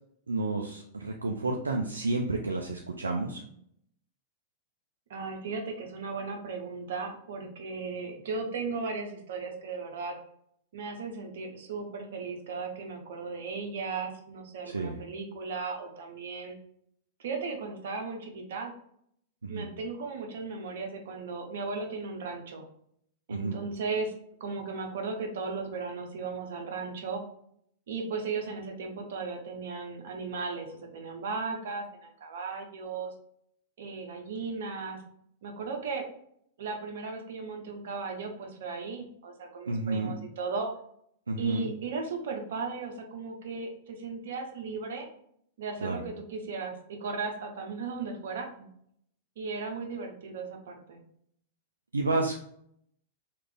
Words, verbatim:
nos reconfortan siempre que las escuchamos? Ay, fíjate que es una buena pregunta, porque yo tengo varias historias que de verdad me hacen sentir superfeliz cada que me acuerdo de ellas, no sé, alguna Sí. película o también fíjate que cuando estaba muy chiquita, me Ujú. tengo como muchas memorias de cuando mi abuelo tiene un rancho. Ujú. Entonces, como que me acuerdo que todos los veranos íbamos al rancho y, pues, ellos en ese tiempo todavía tenían animales, o sea, tenían vacas, tenían caballos, eh, gallinas. Me acuerdo que la primera vez que yo monté un caballo, pues, fue ahí, o sea, con mis Ujú. primos y todo, Ujú. y era superpadre, o sea, como que te sentías libre de hacer lo que Claro. tú quisieras y corrías a también a donde fuera, y era muy divertido esa parte. ¿Ibas